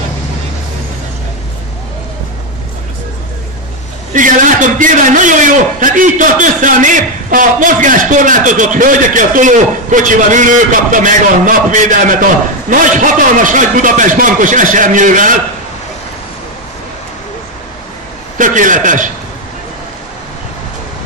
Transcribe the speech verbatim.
Igen, látom, nyilván nagyon jó, tehát így tart össze a nép, a mozgáskorlátozott hölgy, aki a tolókocsiban ülő, kapta meg a napvédelmet a nagy, hatalmas Nagy Budapest bankos esernyővel. Tökéletes.